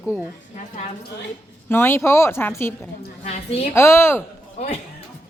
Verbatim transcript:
กูน้อยโพสามสิบกันห้าสิบเออ